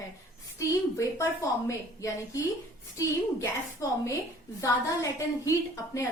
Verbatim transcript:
steam vapour form में यानी कि स्टीम गैस फॉर्म में ज्यादा लेटेंट हीट अपने